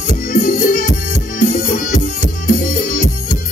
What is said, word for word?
(no speech)